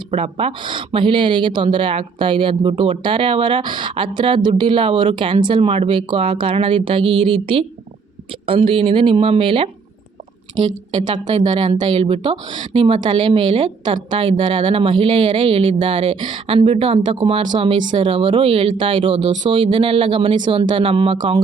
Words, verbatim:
ಬಿಡಪ್ಪ, ಮಹಿಳೆಯರಿಗೆ ತೊಂದರೆ ಆಗ್ತಾ ಇದೆ ಅಂದ್ಬಿಟ್ಟು. ಒಟ್ಟಾರೆ ಅವರ ಹತ್ರ ದುಡ್ಡಿಲ್ಲ, ಅವರು ಕ್ಯಾನ್ಸಲ್ ಮಾಡಬೇಕು. ಆ ಕಾರಣದಿಂದಾಗಿ ಈ ರೀತಿ ಅಂದರೆ ಏನಿದೆ ನಿಮ್ಮ ಮೇಲೆ ಎತ್ತಾಗ್ತಾ ಇದ್ದಾರೆ ಅಂತ ಹೇಳ್ಬಿಟ್ಟು ನಿಮ್ಮ ತಲೆ ಮೇಲೆ ತರ್ತಾ ಇದ್ದಾರೆ, ಅದನ್ನು ಮಹಿಳೆಯರೇ ಹೇಳಿದ್ದಾರೆ ಅಂದ್ಬಿಟ್ಟು ಅಂತ ಕುಮಾರಸ್ವಾಮಿ ಸರ್ ಅವರು ಹೇಳ್ತಾ ಇರೋದು. ಸೊ ಇದನ್ನೆಲ್ಲ ಗಮನಿಸುವಂಥ ನಮ್ಮ ಕಾಂಗ್ರೆಸ್